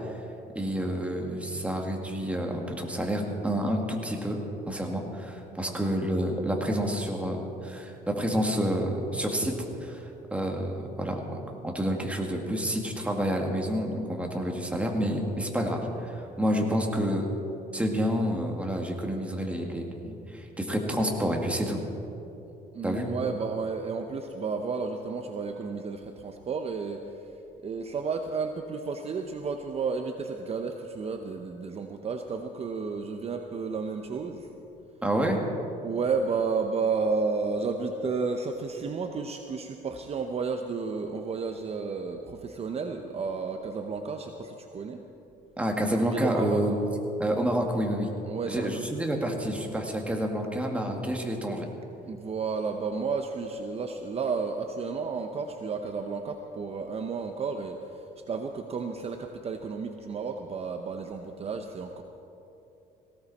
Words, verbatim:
et heu, ça réduit, heu, un peu ton salaire, un un tout petit peu, sincèrement. Parce que le la présence sur, heu, la présence, heu, sur site, heu, voilà, on te donne quelque chose de plus. Si tu travailles à la maison, donc on va t'enlever du salaire, mais mais c'est pas grave. Moi, je pense que c'est bien, heu, voilà, j'économiserai les les les les frais de transport et puis c'est tout. Tu as vu? Mm, ouais, bah ouais. Et en plus, bah voilà, justement, tu vas économiser les frais de transport et, et ça va être un peu plus facile. Tu vas, tu vas éviter cette galère que tu as des, des- des emboutages. Je t'avoue que je vis un peu la même chose. Ah ouais? Ouais, bah, bah, j'habite, euh, ça fait six mois que je, que je suis parti en voyage de, en voyage euh, professionnel à Casablanca. Je sais pas si tu connais. Ah, C'est une ville au Casablanca, Maroc. heu heu, au Maroc, oui, oui, oui. Ouais, Je je suis déjà parti, je suis parti à Casablanca, Marrakech et Tanger. voilà, bah moi, je suis je- là, je- là, euh, actuellement encore, je suis à Casablanca pour euh, un mois encore et je t'avoue que comme c'est la capitale économique du Maroc, bah, bah les embouteillages, c'est encore